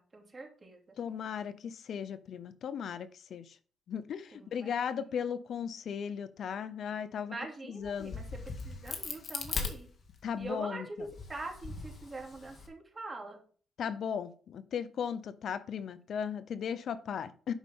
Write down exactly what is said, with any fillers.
tenho certeza. Tomara que seja, prima, tomara que seja. Sim, Obrigado mas... pelo conselho, tá? Ai, tava Imagina, precisando. Sim, mas você precisando, viu? Tamo aí. Tá e bom. E eu vou lá te então. visitar, assim, se vocês fizerem a mudança, você me fala. Tá bom, eu te conto, tá, prima? Então, eu te deixo a par.